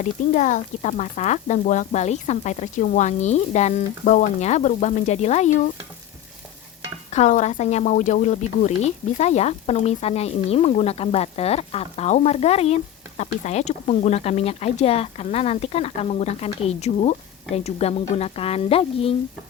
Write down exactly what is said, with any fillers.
ditinggal. Kita masak dan bolak-balik sampai tercium wangi dan bawangnya berubah menjadi layu. Kalau rasanya mau jauh lebih gurih, bisa ya penumisannya ini menggunakan butter atau margarin. Tapi saya cukup menggunakan minyak aja, karena nanti kan akan menggunakan keju dan juga menggunakan daging.